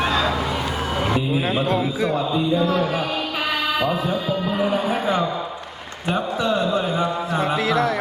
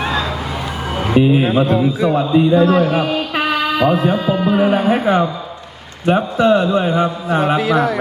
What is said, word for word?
ดีมาถึงสวัสดีได้ด้วยครับขอเสียงปรบมือแรงๆให้กับแรปเตอร์ด้วยครับน่ารักมาก